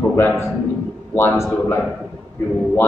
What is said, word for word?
programs. One is to like you want